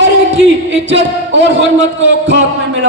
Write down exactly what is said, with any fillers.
की इज्जत और हुर्मत को खाक में मिला।